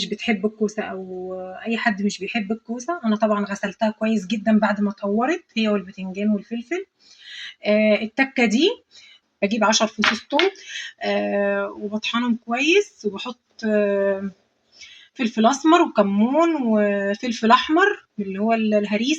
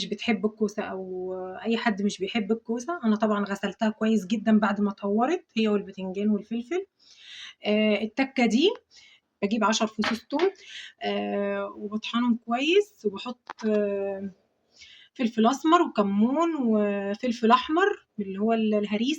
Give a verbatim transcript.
مش بتحب الكوسة أو أي حد مش بيحب الكوسة، أنا طبعًا غسلتها كويس جدًا بعد ما اتقورت هي والبتنجان والفلفل. آآ التكة دي باجيب عشر فصوص توم آآ وباطحنهم كويس وباحط فلفل أسمر وكمون وفلفل أحمر اللي هو ال الهريسة.